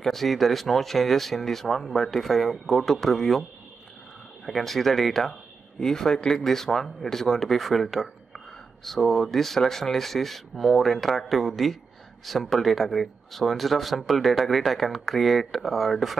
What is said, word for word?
You can see there is no changes in this one, but if I go to preview, I can see the data. If I click this one, it is going to be filtered. So this selection list is more interactive with the simple data grid. So instead of simple data grid, I can create uh, different